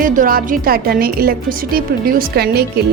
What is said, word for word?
दोराबजी टाटा ने electricity produce करने के लिए